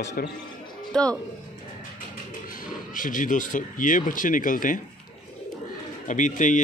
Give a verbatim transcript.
करो तो जी दोस्तों ये बच्चे निकलते हैं अभी इतने ये